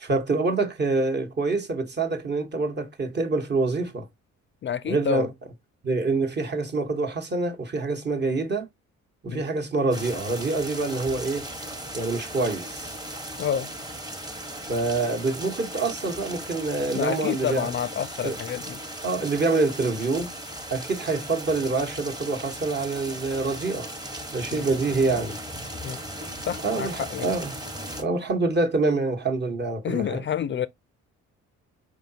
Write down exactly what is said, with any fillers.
فبتبقى برضك آه، كويسة، بتساعدك إن أنت برضك تقبل في الوظيفة. ما اكيد غير طبعا. لما- لأن في حاجة اسمها قدوة حسنة، وفي حاجة اسمها جيدة، وفي مم. حاجة اسمها رديئة. رديئة دي بقى اللي هو إيه، يعني مش كويس. اه. فممكن تأثر بقى، ممكن آه، اللي ما هم اكيد اللي بيع... طبعا هتأثر الحاجات دي. اه اللي بيعمل انترفيو أكيد هيفضل اللي معاه شهادة قدوة حسنة على الرديئة. ده شيء مم. بديهي يعني. مم. صح، اه معاك والح... حق جدا. اه آه، والحمد لله تمام يعني، الحمد لله على كل حال. الحمد لله.